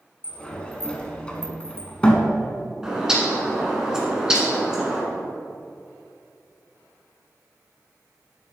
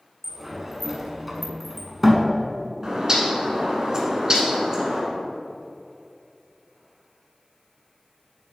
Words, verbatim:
(no speech)